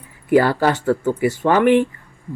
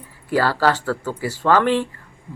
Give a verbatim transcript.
कि आकाश तत्व के स्वामी